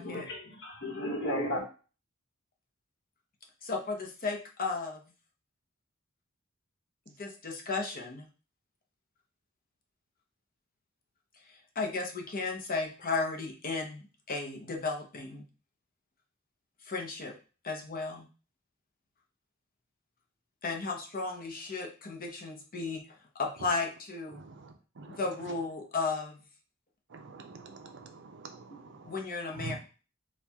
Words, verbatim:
Yeah. Okay. So for the sake of this discussion, I guess we can say priority in a developing friendship as well. And how strongly should convictions be applied to the rule of when you're in a marriage,